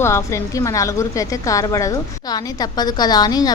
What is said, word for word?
ఆ ఫ్రెండ్కి మన నలుగురికి అయితే కారు పడదు, కానీ తప్పదు కదా అని